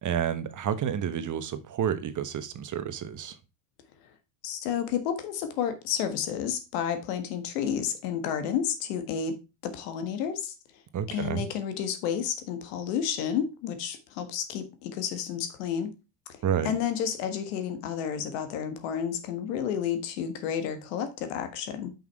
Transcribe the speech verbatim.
And how can individuals support ecosystem services? So, people can support services by planting trees in gardens to aid the pollinators, and Okay, they can reduce waste and pollution, which helps keep ecosystems clean. right. And then just educating others about their importance can really lead to greater collective action.